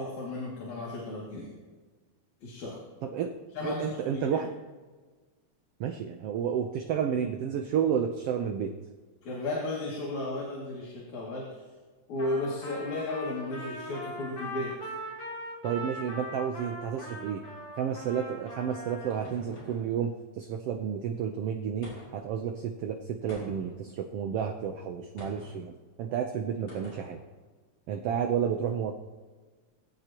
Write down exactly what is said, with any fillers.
اوفر منه كمان عشرة آلاف جنيه في الشهر. طب انت انت انت لوحدك ماشي يعني، وبتشتغل منين؟ بتنزل شغل ولا بتشتغل من البيت؟ اوقات بنزل شغل، اوقات بنزل الشركه، اوقات وبس قليل قوي لما بنزل الشركه، كله في البيت. طيب ماشي، يبقى انت عاوز ايه؟ انت هتصرف ايه؟ خمس آلاف خمس آلاف لو هتنزل كل يوم تصرف لك مئتين تلتمية جنيه، هتعوز لك ستة آلاف جنيه تصرفهم، ده هتحوش. معلش يعني انت قاعد في البيت ما بتعملش حاجه، انت قاعد ولا بتروح مواطن؟